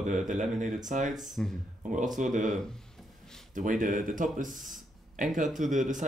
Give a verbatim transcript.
the, the laminated sides, mm-hmm. and also the the way the, the top is anchored to the, the side.